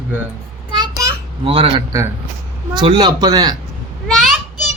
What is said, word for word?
முகர கட்டை சொல்லு அப்பதான்